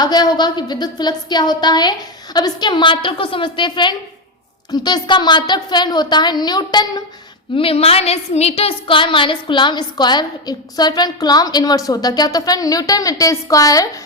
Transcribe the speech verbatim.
आ गया होगा कि विद्युत फ्लक्स क्या होता है। अब इसके मात्रक को समझते हैं फ्रेंड। तो इसका मात्रक फ्रेंड होता है Newton minus metre square minus coulomb square. Sorry friend, coulomb inverse होता है। क्या होता है फ्रेंड? Newton metre square